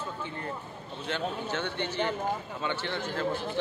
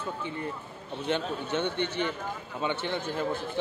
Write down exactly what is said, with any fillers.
के लिए अबू ज़ैन को इजाज़त दीजिए। हमारा चैनल जो है वो